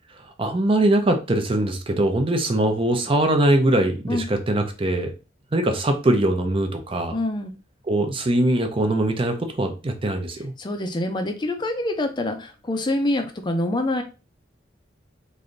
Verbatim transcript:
あんまりなかったりするんですけど、ほんとにスマホを触らないぐらいでしうん。かやってなくて、何かサプリを飲むとか、うん。こう睡眠薬を飲むみたいなことはやってないんですよ。そうですよね。ま、できる限りだったら、こう睡眠薬とか飲まない